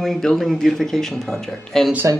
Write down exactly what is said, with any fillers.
Building beautification project and send